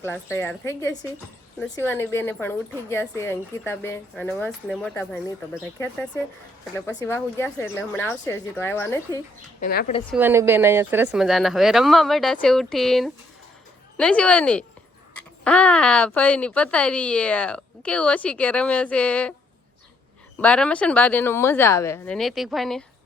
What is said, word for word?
Class તૈયાર થઈ ગયા છે ને શિવાની બેને પણ ઉઠી ગયા છે, અંકિતા બેન અને વંશ ને મોટા ભાઈ ની તો બધા ખેતર છે એટલે પછી વાહુ ગયા છે એટલે હમણાં આવશે, હજી તો આવ્યા નથી. અને આપણે શિવાની બેન અહીંયા સરસ મજાના હવે રમવા માંડ્યા છે ઉઠીને, નહીં શિવાની? હા, ભાઈની પતારી કેવું ઓછી કે રમે છે, બાર રમે છે ને બાર એનો મજા આવે. અને નૈતિક ભાઈને